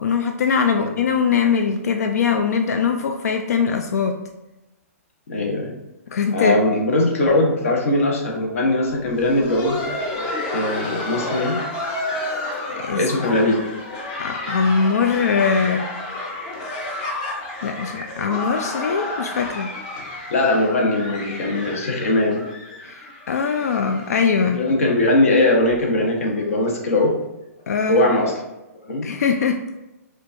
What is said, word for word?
ونقوم حاطينها على بُقّنا ونعمل كده بيها ونبدأ ننفخ فهي بتعمل أصوات. أيوه، أيوه. كنت آآ بمناسبة العُود تعرفي مين أشهر مغني مثلًا كان بيغني بالعود في مصر هنا؟ اسمه كان اسمه غريب. ع عمّور لأ مش ع عمّور شريف؟ مش فاكرة. لأ، لأ مغني، مغني كان الشيخ إمام. آه، أيوه. إمام كان بيغني أي أغنية كان بيغنيها كان بيبقى ماسك العود وهو آه. أعمى أصلًا، تمام؟